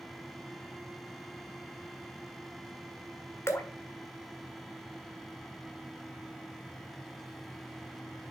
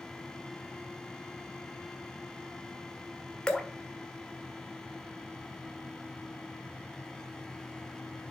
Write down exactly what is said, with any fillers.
(no speech)